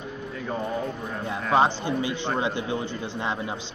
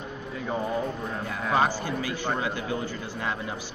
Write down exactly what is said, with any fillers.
They go all over him. Yeah, Fox can make sure that the villager doesn't have enough